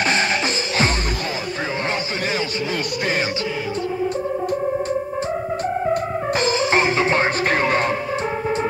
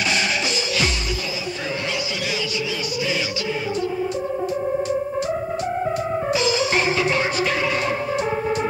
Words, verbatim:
Nothing else will stand. I'm the mind killer.